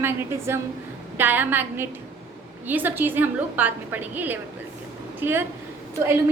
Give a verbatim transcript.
Magnetism, डायामैग्नेट, ये सब चीज़ें हम लोग बाद में पढ़ेंगे इलेवन ट्वेल्थ के अंदर। क्लियर? तो एल्यूमिनियम